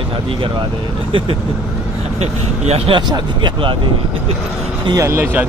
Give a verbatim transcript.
शादी करवा दे या अल्लाह शादी करवा दे या अल्लाह शादी